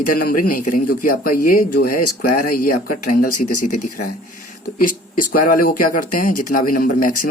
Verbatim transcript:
इधर नंबरिंग नहीं करेंगे क्योंकि आपका ये जो है स्क्वायर है, ये आपका ट्रायंगल सीधे सीधे दिख रहा है। तो इस स्क्वायर वाले को क्या करते हैं, जितना भी नंबर मैक्सिमम